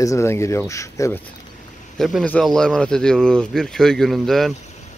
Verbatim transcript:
Ezine'den geliyormuş. Evet. Hepinize Allah'a emanet ediyoruz. Bir köy gününden